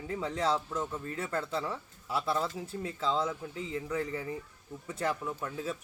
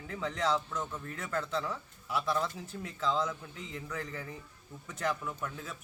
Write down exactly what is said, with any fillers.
అండి మళ్ళీ అప్పుడు ఒక వీడియో పెడతాను. ఆ తర్వాత నుంచి మీకు కావాలనుకుంటే ఈ ఎండు రొయ్యలు కానీ ఉప్పు చేపలు పండుగ